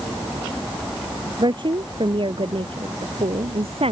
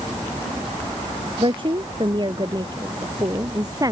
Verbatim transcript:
Virtue, Premier Good Nature, the Fool, and Sun